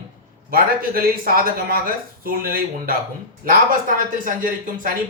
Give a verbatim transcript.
வழக்குகளில் சாதகமாக சூழ்நிலை உண்டாகும். லாபஸ்தானத்தில் சஞ்சரிக்கும் சனி